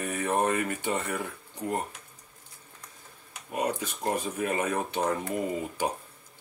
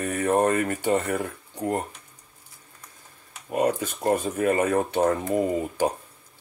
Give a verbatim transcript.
Ei ai mitään herkkua. Vaatisikohan se vielä jotain muuta.